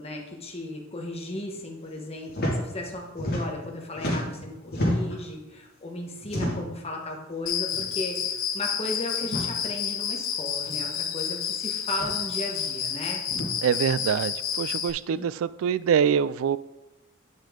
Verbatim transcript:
né, que te corrigissem, por exemplo, se você fizesse um acordo, olha, quando eu falar errado você me corrige, ou me ensina como falar tal coisa, porque uma coisa é o que a gente aprende numa escola, né, outra coisa é o que se fala no dia a dia, né? É verdade. Poxa, eu gostei dessa tua ideia. Eu vou